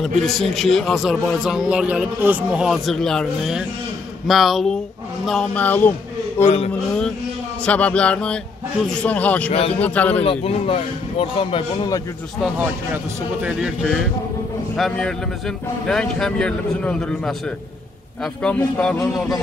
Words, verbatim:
Bilsin ki, Azərbaycanlılar gəlib öz mühacirlərini məlum, naməlum ölümünü, səbəblərini Gürcüstan hakimiyyətindən tələb edir. Bununla, Orxan bəy, bununla Gürcüstan hakimiyyəti sübut edir ki, həm yerlimizin, nəinki həm yerlimizin öldürülməsi, Əfqan muxtarlığının orada